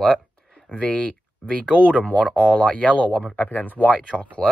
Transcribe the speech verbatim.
The the golden one, or like yellow one, represents white chocolate.